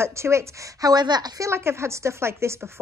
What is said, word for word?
to it. However, I feel like I've had stuff like this before.